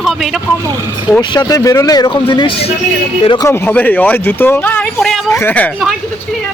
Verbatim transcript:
হবে, এটা কমন। ওর সাথে বেরোলে এরকম জিনিস এরকম হবে, হয় জুতো আমি পরে যাবো, নয় জুতো ছিঁড়ে যাবে।